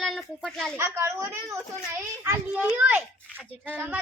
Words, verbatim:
પોપટલાલ ને પોપટલાલ આ કળવો ને ઓછો નહીં આ લીલી હોય આ જેઠા